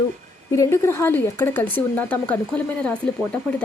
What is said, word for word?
ఈ రెండు గ్రహాలు ఎక్కడ కలిసి ఉన్నా తమకు అనుకూలమైన రాశులు పోటాపడి